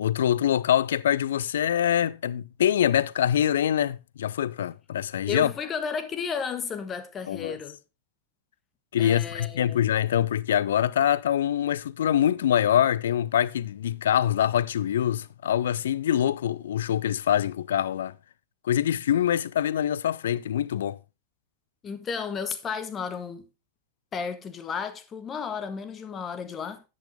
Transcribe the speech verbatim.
Outro, outro local que é perto de você é, é Penha, Beto Carreiro, hein, né? Já foi pra, pra essa Eu região? fui quando era criança no Beto Carreiro. Nossa. Criança faz tempo já, então, porque agora tá, tá uma estrutura muito maior, tem um parque de de carros lá, Hot Wheels, algo assim de louco o show que eles fazem com o carro lá. Coisa de filme, mas você tá vendo ali na sua frente, muito bom. Então, meus pais moram perto de lá, tipo, uma hora, menos de uma hora de lá.